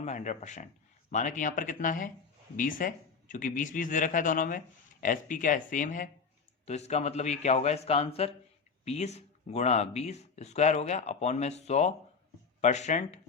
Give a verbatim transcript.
में hundred percent. माना कि यहाँ पर कितना है, बीस है, चूंकि बीस बीस दे रखा है दोनों में, एस पी क्या है, सेम है, तो इसका मतलब ये क्या होगा, इसका आंसर बीस गुणा बीस स्क्वायर हो गया अपॉन में सौ परसेंट